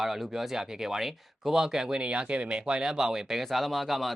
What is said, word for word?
တော့လူပြောစရာဖြစ်ခဲ့ပါတယ်ကိုဘောက်ကန်ကွင်းနေရခဲ့ပေမဲ့ဝိုင်လန်ပါဝင်ဘယ်ကစားသမားကမှ